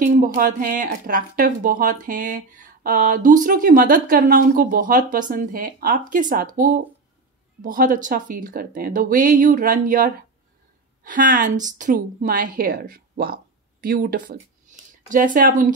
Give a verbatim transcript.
Attracting बहुत हैं, attractive बहुत हैं, दूसरों की मदद करना उनको बहुत पसंद है, आपके साथ वो बहुत अच्छा फील करते हैं। The way you run your hands through my hair, wow beautiful. जैसे आप उनकी